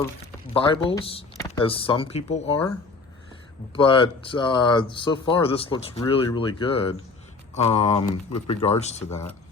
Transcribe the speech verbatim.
Bibles as some people are, but uh, so far this looks really, really good um, with regards to that.